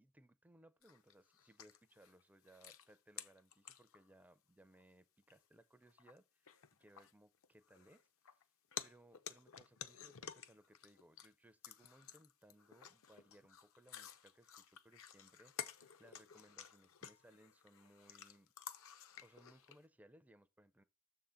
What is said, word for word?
Y tengo, tengo una pregunta, o sea, si, si voy a escucharlo, eso ya te, te lo garantizo porque ya, ya me picaste la curiosidad y quiero ver como qué tal es. Pero, pero me causa curiosidad, o sea, lo que te digo, yo, yo estoy como intentando variar un poco la música que escucho, pero siempre las recomendaciones que me salen son muy, o son muy comerciales, digamos, por ejemplo,